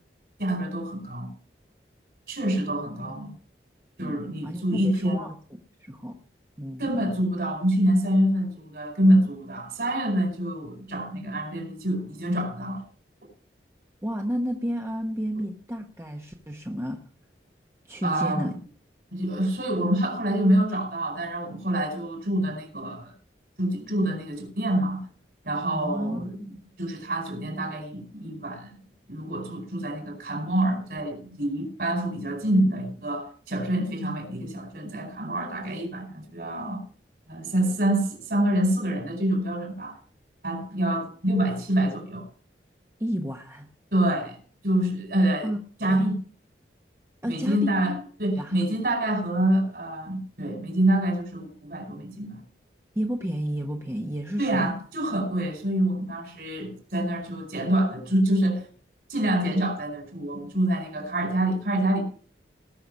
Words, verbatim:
价格都很高，确实都很高，就是你而且租特别是旺一天季的时候，嗯，根本租不到。我们去年三月份租的，根本租不到，三月份就找那个 Airbnb 就已经找不到了。哇，那那边 Airbnb 大概是什么区间啊、呢？呃所以我们后后来就没有找到，但是我们后来就住的那个住住的那个酒店嘛，然后哦，就是他酒店大概一一晚，如果住住在那个坎莫尔，在离班夫比较近的一个小镇，非常美的一个小镇，在坎莫尔大概一晚上就要呃三三三个人四个人的这种标准吧，还要六百七百左右，一晚，对，就是呃嗯，加币。呃，美金加币大，对，美哇，金大概和呃，对，美金大概就是五百多美金吧。也不便宜，也不便宜，也是说，对呀，就很贵，所以我们当时在那儿就简短的住，就是尽量减少在那儿住。我们住在那个卡尔加里，卡尔加里